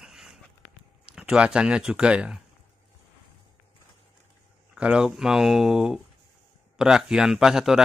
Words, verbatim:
cuacanya juga ya. Kalau mau peragian pas atau